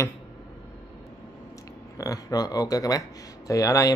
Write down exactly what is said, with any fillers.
À, rồi ok các bác, thì ở đây